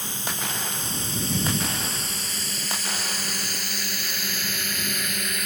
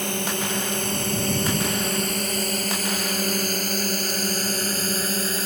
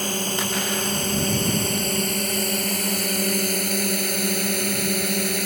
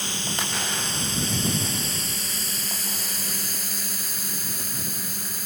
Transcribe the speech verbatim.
(no speech)